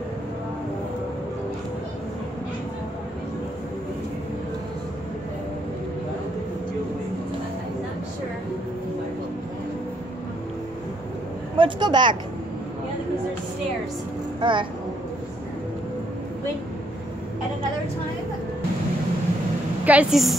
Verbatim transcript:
Let's go back. Yeah, because there's stairs. Alright. Wait, at another time? Guys, these